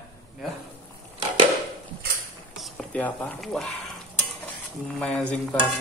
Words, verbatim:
Ya. Seperti apa? Wah, amazing banget.